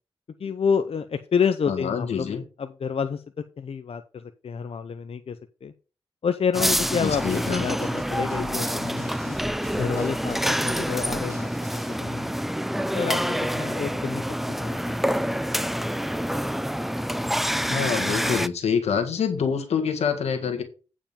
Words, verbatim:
क्योंकि वो अ, एक्सपीरियंस्ड हाँ, होते हैं इन हाँ। जी, मामलों में। जी। अब घरवालों से तो क्या ही बात कर सकते हैं हर मामले में, नहीं कह सकते। और शहरों में तो देखिए अब आपको स्वीकार करना पड़ेगा ही कि हाँ, घरवाले चाहते हैं और अगर मान मान भी लें तो ये बात तो है कि एक लिमिट में रहना चाहिए। हाँ, बिल्कुल, सही कहा। जैसे दोस्तों के साथ रह कर के